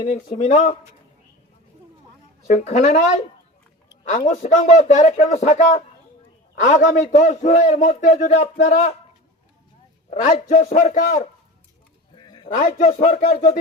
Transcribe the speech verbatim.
Simino, Shankanai, Angusikambo, Director Saka, Agami Tosure, Monte Judapnara, Rajo Sarkar, Rajo Sarkar.